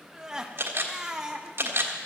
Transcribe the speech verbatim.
(no speech)